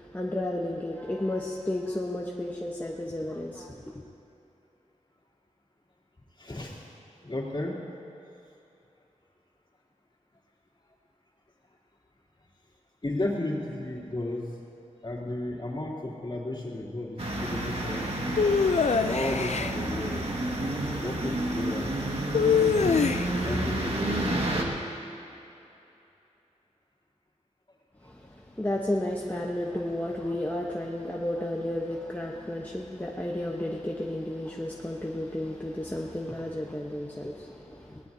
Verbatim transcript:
unraveling it. It must take so much patience and perseverance. Okay. It definitely does, and the amount of collaboration involved is pretty different. All the studios working together. That's a nice parallel to what we are trying about earlier with craftsmanship, the idea of dedicated individuals contributing to the something larger than themselves.